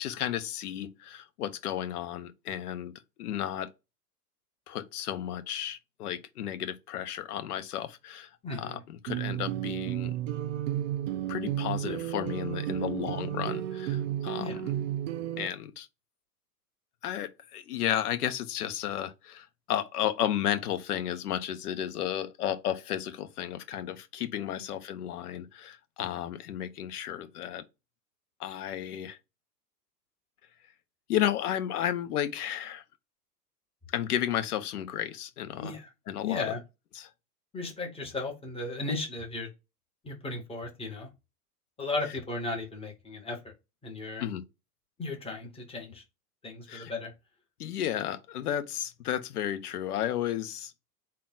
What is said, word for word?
just kind of see what's going on and not put so much like negative pressure on myself. Mhm. Um, could end up being pretty positive for me in the in the long run. Yeah. Um, and I yeah, I guess it's just a a, a, a mental thing as much as it is a, a a physical thing of kind of keeping myself in line, um, and making sure that I, you know, I'm I'm like I'm giving myself some grace in a Yeah. in a lot of Yeah. things. Respect yourself and the initiative you're you're putting forth, you know? A lot of people are not even making an effort, and you're Mhm. you're trying to change things for the better. Yeah, that's that's very true. I always